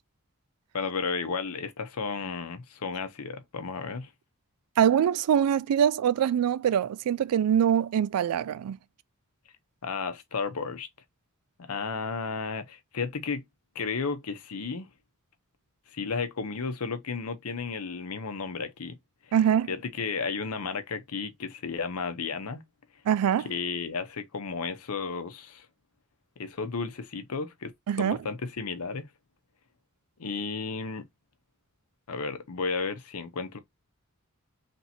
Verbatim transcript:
Bueno, pero igual estas son, son ácidas. Vamos a ver. Algunas son ácidas, otras no, pero siento que no empalagan. Ah, Starburst. Ah, fíjate que creo que sí. Sí las he comido, solo que no tienen el mismo nombre aquí. Ajá, Fíjate que hay una marca aquí que se llama Diana, ajá, que hace como esos, esos dulcecitos que son ajá. bastante similares. Y a ver, voy a ver si encuentro.